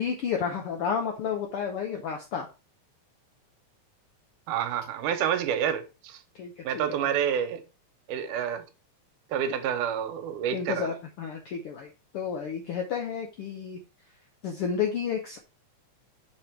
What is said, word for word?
ही की राह, राह मतलब होता है भाई रास्ता। हाँ हाँ हाँ, मैं समझ गया यार। ठीक है मैं तो ठीक है भाई। तुम्हारे अ, कविता का वेट कर रहा था। इंतजार, हाँ ठीक है भाई। तो भाई कहते हैं कि जिंदगी एक